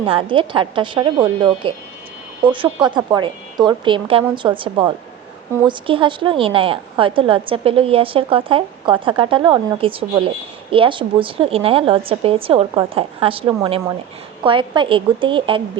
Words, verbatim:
না দিয়ে ঠাট্টার স্বরে বলল ওকে। ওসব কথা পড়ে, তোর প্রেম কেমন চলছে বল। মুচকি হাসলো ইনায়া। হয়তো লজ্জা পেল ইয়াসের কথায়, কথা কাটালো অন্য কিছু বলে। ইয়াস বুঝলো ইনায়া লজ্জা পেয়েছে ওর কথায়, হাসলো মনে মনে। কয়েক পা এগুতেই এক